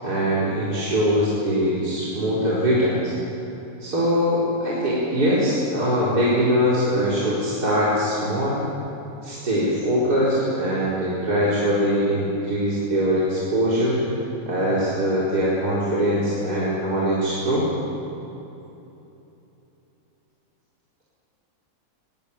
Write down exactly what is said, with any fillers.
and it shows the smoother returns. So I think yes, uh, beginners uh, should start small, stay focused, and gradually increase their exposure as uh, their confidence and knowledge grow.